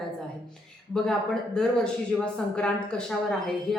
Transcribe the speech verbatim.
आहे. बघा, आपण दरवर्षी जेव्हा संक्रांत कशावर आहे हे